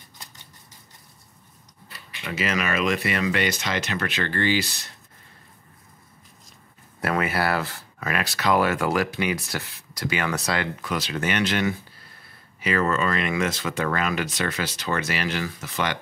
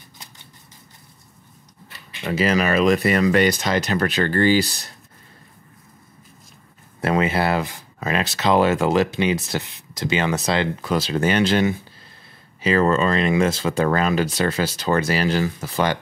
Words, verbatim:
Again, our lithium-based high-temperature grease. Then we have our next collar. The lip needs to, to be on the side closer to the engine. Here we're orienting this with the rounded surface towards the engine. The flat